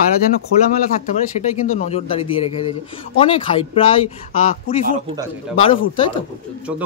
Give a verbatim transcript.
পায়রা যেন খোলামেলা থাকতে পারে সেটাই কিন্তু নজরদারি দিয়ে রেখে দিয়েছে। অনেক হাইট, প্রায় কুড়ি ফুট বারো ফুট, তাই তো?